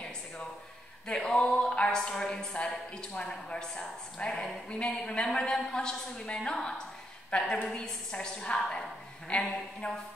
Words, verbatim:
years ago, they all are stored inside each one of our cells, right? Mm-hmm. And we may remember them consciously, we may not, but the release starts to happen. Mm-hmm. And you know,